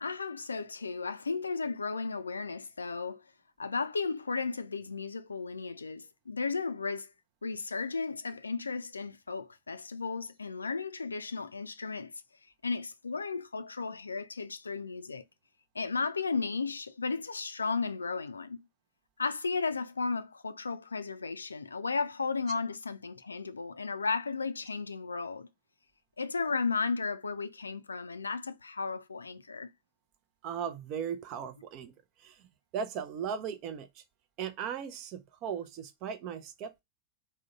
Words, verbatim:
I hope so too. I think there's a growing awareness, though, about the importance of these musical lineages. There's a res- resurgence of interest in folk festivals and learning traditional instruments and exploring cultural heritage through music. It might be a niche, but it's a strong and growing one. I see it as a form of cultural preservation, a way of holding on to something tangible in a rapidly changing world. It's a reminder of where we came from, and that's a powerful anchor. A very powerful anchor. That's a lovely image. And I suppose, despite my skepticism,